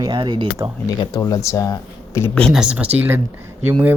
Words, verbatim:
may-ari dito, hindi katulad sa Pilipinas, masilan yung mga